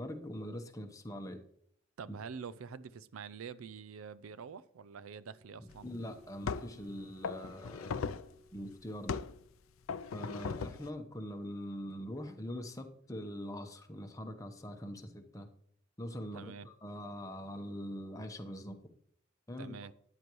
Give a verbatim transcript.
مرج ومدرستي كانت في اسماعيلية. طب هل لو في حد في اسماعيلية بي... بيروح ولا هي داخلي اصلا؟ لا مفيش ال- الاختيار ده. فاحنا كنا بنروح يوم السبت العصر، نتحرك على الساعة خمسة ستة، نوصل المغرب تمام. آه، على العشاء بالظبط. فاهم؟ تمام.